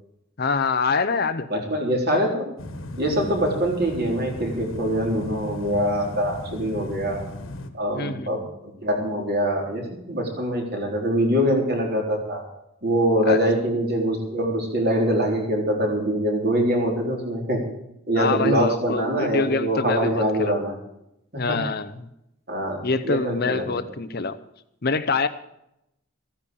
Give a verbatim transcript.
हाँ हाँ, आया ना याद। बचपन ये सारे ये सब तो बचपन के गेम है, क्रिकेट हो गया, लूडो हो गया, अंतराक्षरी हो गया, हम्म। कैरम हो गया। ये सब तो बचपन में ही खेला करता, वीडियो गेम खेला करता था। वो रजाई अच्छा। के नीचे घुस के और उसकी लाइट जला के खेलता था वीडियो गेम। दो ही गेम होते थे उसमें या हाँ तो भाई, ब्लॉक्स वो बनाना या वीडियो फिर गेम वो तो मैं भी हवाई बहुत जहाज खेला हूँ। उड़ाना। हाँ, हाँ, ये तो ये सब मैं भी खेला बहुत करता कम था। खेला हूँ। मैंने टायर